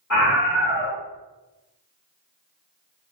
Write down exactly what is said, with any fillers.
(no speech)